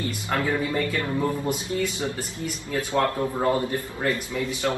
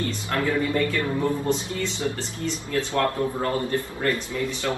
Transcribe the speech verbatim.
I'm going to be making removable skis so that the skis can get swapped over all the different rigs. Maybe someone